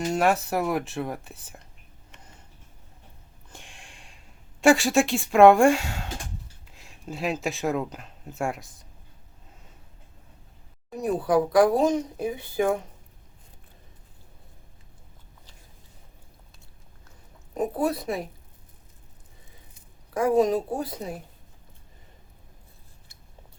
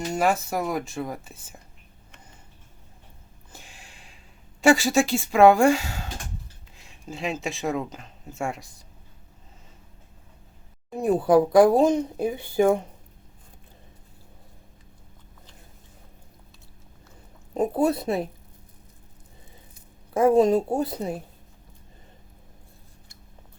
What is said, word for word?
насолоджуватися. Так що такі справи. Гляньте, що робить зараз. Нюхав кавун і все. Укусний. Кавун укусний.